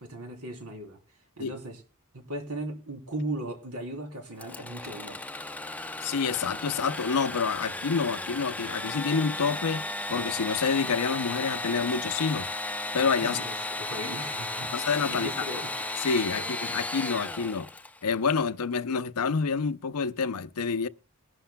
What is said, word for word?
pues también recibes una ayuda. Entonces, sí. puedes tener un cúmulo de ayudas que al final es mucho dinero. Sí, exacto, exacto. No, pero aquí no, aquí no, aquí, aquí sí tiene un tope, porque si no se dedicarían las mujeres a tener muchos hijos. Pero allá sí. Tasa de natalidad. Sí, aquí, aquí no, aquí no. Eh, bueno, entonces nos estábamos viendo un poco del tema. Te diría